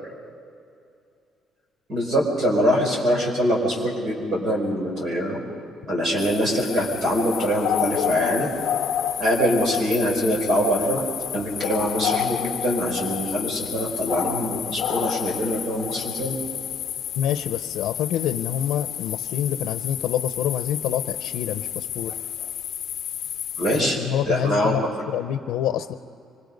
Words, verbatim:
بالضبط، لمّا الواحد صغير عشان يطلّع باسبور جديد بدل يطيّره علشان الناس ترجع تتعامله بطريقة مختلفة يعني، هاقابل المصريين عايزين يطلعوا برّه، كانوا بيتكلموا عن مصر حلو جدًا عشان يخلّوا السفارة تطلّع لهم الباسبور عشان يقدروا يرجعوا مصر تاني. ماشي، بس اعتقد ان هما المصريين اللي كانوا عايزين يطلعوا باسبور هم عايزين يطلعوا تأشيرة مش باسبور. ماشي، هو كان لأ عايز ما يطلع هو تأشيرة امريكي هو اصلا.